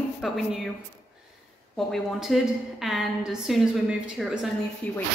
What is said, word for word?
but we knew what we wanted, and as soon as we moved here, it was only a few weeks